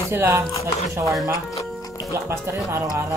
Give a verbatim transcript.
Sila nag-shawarma. Blockbuster yun araw-araw.